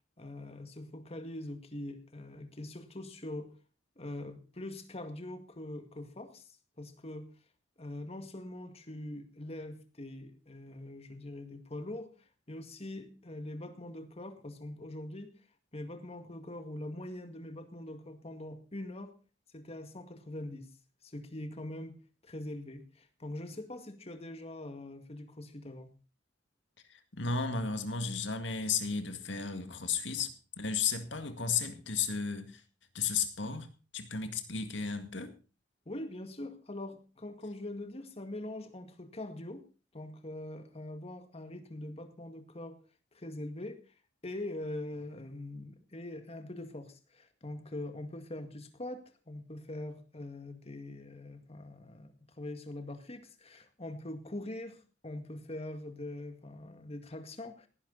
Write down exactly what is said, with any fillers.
euh, se focalise ou qui, euh, qui est surtout sur euh, plus cardio que, que force, parce que euh, non seulement tu lèves des, euh, je dirais des poids lourds, mais aussi euh, les battements de corps. Par exemple, aujourd'hui, mes battements de corps ou la moyenne de mes battements de corps pendant une heure, c'était à cent quatre-vingt-dix, ce qui est quand même très élevé. Donc, je ne sais pas si tu as déjà euh, fait du CrossFit avant. Non, malheureusement, j'ai jamais essayé de faire le CrossFit. Euh, je sais pas le concept de ce, de ce sport. Tu peux m'expliquer un peu? Oui, bien sûr. Alors, comme, comme je viens de dire, c'est un mélange entre cardio, donc euh, avoir un rythme de battement de corps très élevé, et, euh, et un peu de force. Donc, euh, on peut faire du squat, on peut faire euh, des, euh, enfin, travailler sur la barre fixe, on peut courir, on peut faire de- enfin, des tractions.